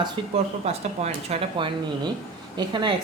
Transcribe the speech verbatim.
পাঁচ ফিট পর পর পাঁচটা পয়েন্ট ছয়টা পয়েন্ট নিয়ে নিই। এখানে